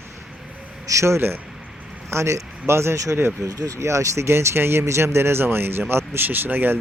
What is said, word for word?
Şöyle, hani bazen şöyle yapıyoruz, diyoruz ya işte gençken yemeyeceğim de ne zaman yiyeceğim? altmış yaşına geldim.